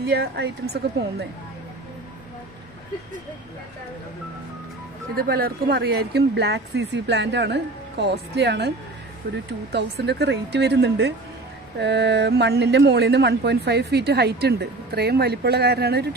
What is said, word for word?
വലിയ ഐറ്റംസ് ഒക്കെ പോകുന്നത്. ഇത് പലർക്കും അറിയായിരിക്കും, ബ്ലാക്ക് സി സി പ്ലാന്റ് ആണ്. കോസ്റ്റ്ലി ആണ്, ഒരു ടൂ തൗസൻഡ് ഒക്കെ റേറ്റ് വരുന്നുണ്ട്. മണ്ണിന്റെ മുകളിൽ നിന്ന് one point five feet height ഉണ്ട്. ഇത്രയും വലിപ്പമുള്ള കാരണമാണ് ഒരു